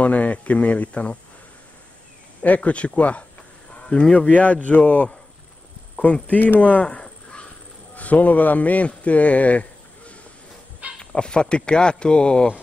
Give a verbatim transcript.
che meritano. Eccoci qua, il mio viaggio continua, sono veramente affaticato